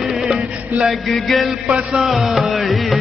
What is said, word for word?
लग गेल पसाई।